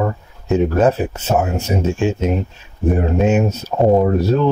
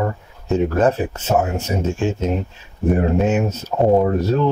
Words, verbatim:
hieroglyphic signs indicating their names or those